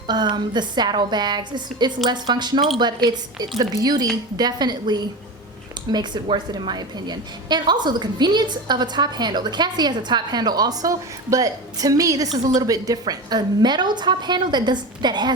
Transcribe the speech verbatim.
um, the saddlebags. It's, it's less functional, but it's it, the beauty definitely makes it worth it in my opinion. And also the convenience of a top handle. The Cassie has a top handle also, but to me this is a little bit different. A metal top handle that does that has